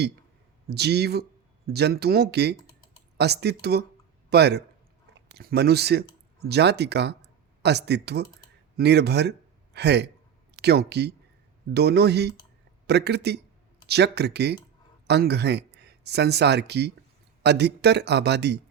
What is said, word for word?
जीव जंतुओं के अस्तित्व पर मनुष्य जाति का अस्तित्व निर्भर है, क्योंकि दोनों ही प्रकृति चक्र के अंग हैं। संसार की अधिकतर आबादी